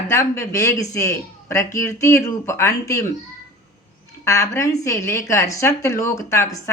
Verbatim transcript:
अदम्य वेग से प्रकृति रूप अंतिम आवरण से लेकर सप्तलोक तक